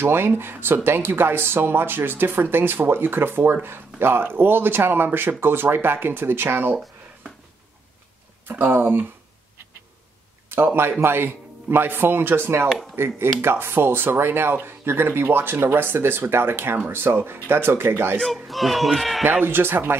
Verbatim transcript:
join. So thank you guys so much. There's different things for what you could afford. Uh, all the channel membership goes right back into the channel. Um, oh, my, my, my phone just now, it, it got full. So right now, you're going to be watching the rest of this without a camera. So that's okay, guys. We, we, now you just have my